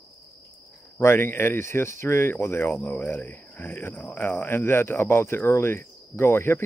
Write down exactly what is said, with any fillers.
writing Eddie's history. Well, they all know Eddie, you know, uh, and that about the early Go Hippie